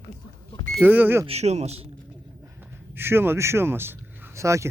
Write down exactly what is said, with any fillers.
Yok yok yok bir şey olmaz. Bir şey olmaz bir şey olmaz. Sakin.